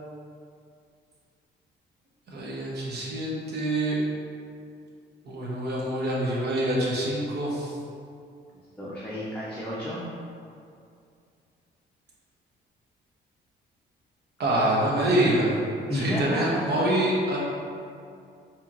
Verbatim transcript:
Ahí H siete. Bueno, voy a mover a mi rey a H cinco. Listo, rey H ocho. Ah, no me diga. Sí, tenés, moví.